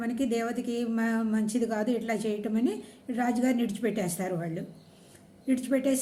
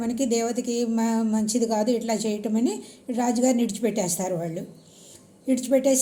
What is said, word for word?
మనకి దేవతకి మంచిది కాదు ఇట్లా చేయటమని రాజుగారిని విడిచిపెట్టేస్తారు వాళ్ళు. విడిచిపెట్టేసి